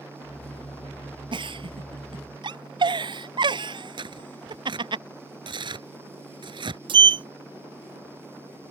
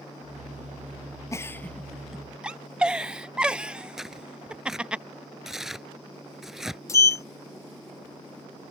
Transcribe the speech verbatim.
(no speech)